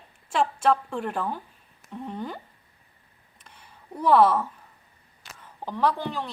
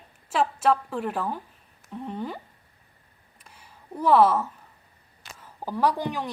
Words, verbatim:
쩝쩝 으르렁. 음. 우와, 엄마 공룡이